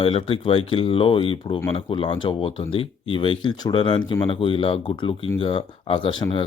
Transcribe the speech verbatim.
Electric వెహికల్లో ఇప్పుడు మనకు లాంచ్ అవబోతుంది. ఈ వెహికల్ చూడడానికి మనకు ఇలా గుడ్ లుకింగ్గా ఆకర్షణగా